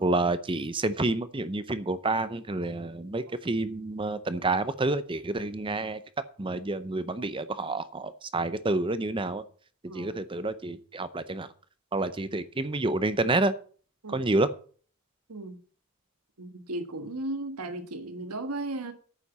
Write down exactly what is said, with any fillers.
hoặc là chị xem phim ví dụ như phim cổ trang hay là mấy cái phim tình cảm bất thứ, chị có thể nghe cái cách mà giờ người bản địa của họ họ xài cái từ đó như thế nào thì chị có thể từ đó chị, chị học lại chẳng hạn, hoặc là chị thì kiếm ví dụ trên internet á, có nhiều lắm. Ừ. Chị cũng tại vì chị đối với